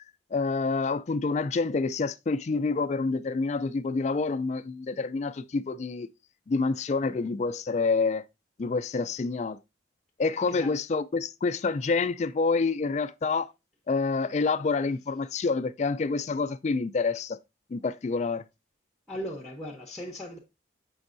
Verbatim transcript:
eh, appunto un agente che sia specifico per un determinato tipo di lavoro, un, un determinato tipo di, di mansione che gli può essere, gli può essere assegnato. E come esatto. questo, quest, questo agente poi in realtà eh, elabora le informazioni, perché anche questa cosa qui mi interessa in particolare. Allora, guarda, senza